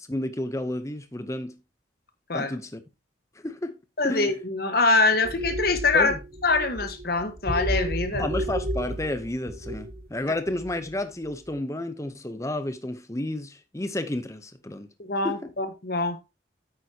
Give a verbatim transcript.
segundo aquilo que ela diz, portanto, está tudo certo. Tadinho. Olha, eu fiquei triste agora com a história, mas pronto, olha, é a vida. Ah, mas faz parte, é a vida, sim. Agora temos mais gatos e eles estão bem, estão saudáveis, estão felizes, e isso é que interessa, pronto. Bom, bom, bom.